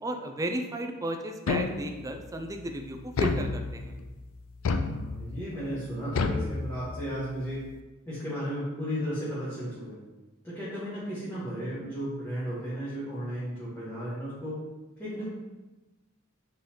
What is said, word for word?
और verified purchase tag देखकर संदिग्ध रिव्यू को फिल्टर करते हैं। ये मैंने सुना था वैसे, पर आपसे आज मुझे इसके बारे में पूरी तरह से पता चल चुका है। तो क्या कभी ना किसी ना बड़े जो ब्रांड होते हैं ना, जो ऑनलाइन जो बाज़ार है ना, उसको क्या एक ना